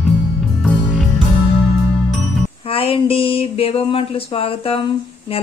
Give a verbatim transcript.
Hi అండి, బేబమ్మ వంటలకు స్వాగతం.